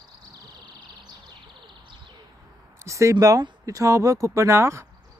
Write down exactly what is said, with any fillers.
Is de een bal? Die halve, komt maar naar.